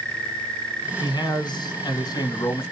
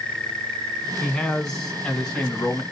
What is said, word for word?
He has, as they say in the Roman